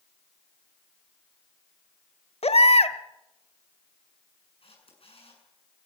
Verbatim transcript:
(no speech)